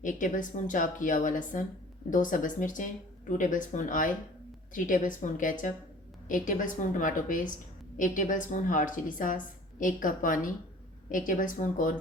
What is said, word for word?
एक tablespoon chop किया हुआ लहसुन, दो सब्ज़ मिर्चें, two tablespoon oil, three tablespoon ketchup, एक टेबलस्पून टमाटो पेस्ट, एक टेबलस्पून हॉट चिली सॉस, एक कप पानी, एक टेबलस्पून कॉर्न